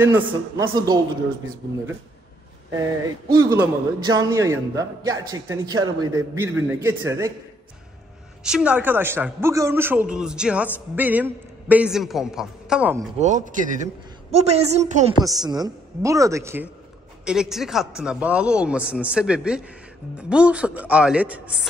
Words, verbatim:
Nasıl, nasıl dolduruyoruz biz bunları? Ee, uygulamalı, canlı yayında gerçekten iki arabayı da birbirine getirerek. Şimdi arkadaşlar, bu görmüş olduğunuz cihaz benim benzin pompam. Tamam mı? Hop gelelim. Bu benzin pompasının buradaki elektrik hattına bağlı olmasının sebebi, bu alet